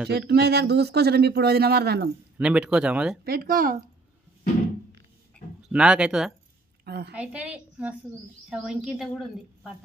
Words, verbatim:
చెట్టు మీద దూసుకొచ్చాం ఇప్పుడు వదిన మరదన్నం. నేను పెట్టుకోవచ్చా మరి? పెట్టుకో. నాకైతుందా? అయితే మస్తు ఉంది. ఇంకింత కూడా ఉంది.